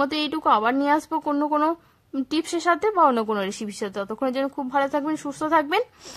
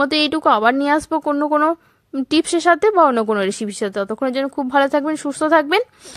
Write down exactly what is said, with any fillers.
মতো এইটুকু আবার নিয়ে আসবো কোনো কোনো টিপসের সাথে বা অন্য কোনো রেসিপির সাথে। ততক্ষণের জন্য খুব ভালো থাকবেন, সুস্থ থাকবেন।